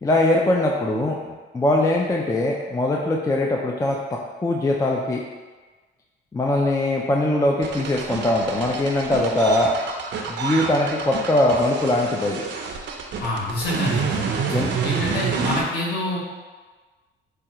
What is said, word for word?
ఇలా ఏర్పడినప్పుడు వాళ్ళేంటంటే మొదట్లో చేరేటప్పుడు చాలా తక్కువ జీతాలకి మనల్ని పనుల్లోకి తీసేసుకుంటా ఉంటారు. మనకేంటంటే అదొక జీవితానికి కొత్త మలుపు లాంటిదది. ఆ! నిజంగానే. ఎన్ ఏంటంటే మనకేదో